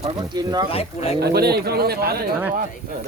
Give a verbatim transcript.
คอยมากินเนาะไอ้คนนี้เขาไม่ขายเลย